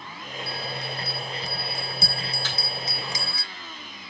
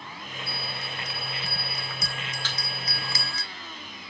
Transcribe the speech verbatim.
(no speech)